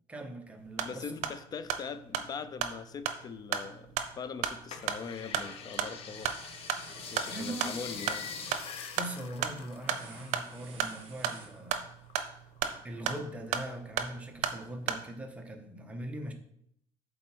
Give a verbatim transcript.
كمل كمل بس انت اخترت بعد ما سبت ال بعد ما سبت الثانويه يا ابني ان شاء الله ربنا هو تعاملني يعني. بص هو برضه انا كان عندي حوار الموضوع الغده ده، كان عندي مشاكل في الغده وكده، فكان عامل لي مش...